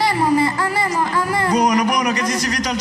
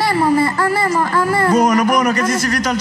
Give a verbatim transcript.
Buono, buono, che ti si vita al